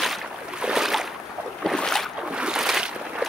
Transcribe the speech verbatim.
(no speech)